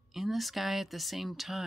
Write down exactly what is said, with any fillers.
in the sky at the same time.